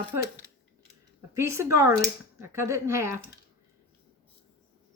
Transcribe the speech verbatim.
I put a piece of garlic. I cut it in half.